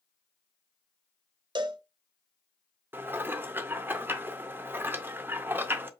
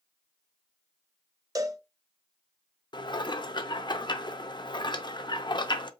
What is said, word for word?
(no speech)